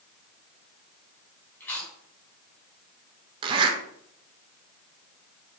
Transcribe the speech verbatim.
(no speech)